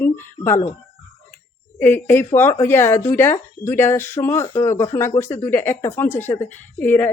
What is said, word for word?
ভালো। এই এই পর ইয়া দুইটা দুইটার সময় ঘটনা ঘটছে, দুইটা একটা পঞ্চাশের এরা